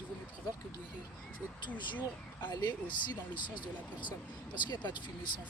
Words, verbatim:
Il vaut mieux prévoir que guérir. Il faut toujours aller aussi dans le sens de la personne. Parce qu'il n'y a pas de fumée sans feu.